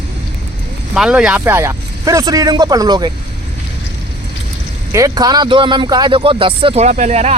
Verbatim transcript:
मान लो यहाँ पे आया, फिर उस रीडिंग को पढ़ लोगे। एक खाना दो एम एम का है, देखो दस से थोड़ा पहले आ रहा है,